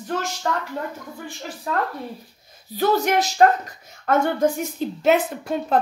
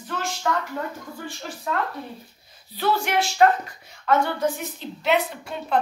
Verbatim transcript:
So stark, Leute, was soll ich euch sagen? So sehr stark. Also das ist die beste Pumper.